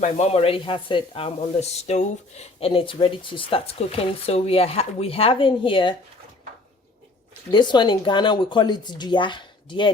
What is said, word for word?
My mom already has it um, on the stove, and it's ready to start cooking. So we are ha we have in here, this one in Ghana we call it dia. dia